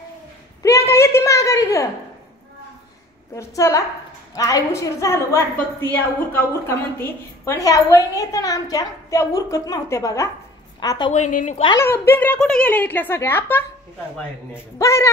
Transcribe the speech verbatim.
प्रियांका येते माघारी ग. तर चला आई उशीर झालं वाट बघती या उरका उरका म्हणते पण ह्या वहिनी येत ना आमच्या त्या उरकत नव्हत्या बघा. आता वहिनी आला बिंगऱ्या कुठे गेल्या इथल्या सगळ्या आपा बाहेर